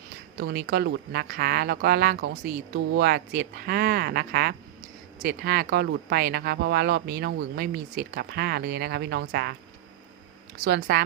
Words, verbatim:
ตรงนี้ก็หลุดนะคะแล้วก็ล่างของสี่ตัวเจ็ดห้านะคะเจ็ดห้าก็หลุดไปนะคะเพราะว่ารอบนี้น้องหวึงไม่มีเจ็ดกับห้าเลยนะคะพี่น้องจ๋าส่วนสาม